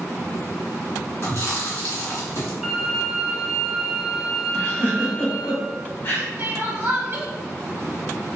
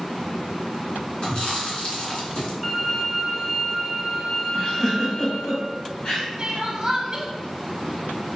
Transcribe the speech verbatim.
(no speech)